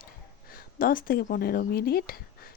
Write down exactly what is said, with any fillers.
দশ থেকে পনেরো মিনিট